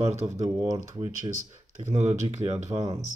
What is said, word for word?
part of the world which is technologically advanced.